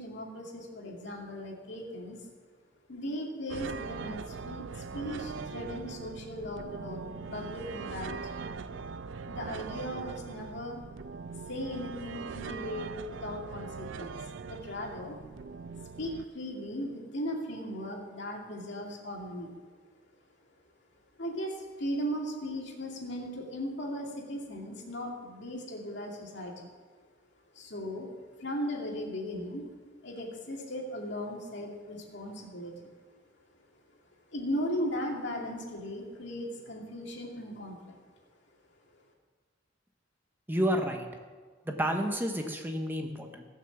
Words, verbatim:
Democracies, for example, like Athens, they place them as spe- speech threatening social order or public morality. The idea was never say anything anyway without consequence, but rather speak freely within a framework that preserves harmony. I guess freedom of speech was meant to empower citizens, not destabilize society. So, from the very beginning, it existed alongside responsibility. Ignoring that balance today creates confusion and conflict. You are right. The balance is extremely important.